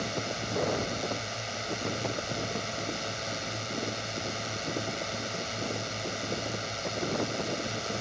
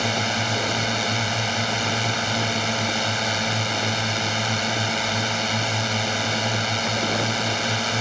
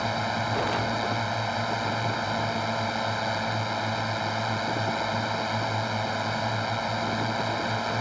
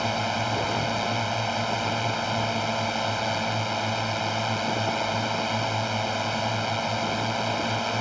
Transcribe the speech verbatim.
(no speech)